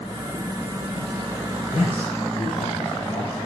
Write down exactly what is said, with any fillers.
Yes.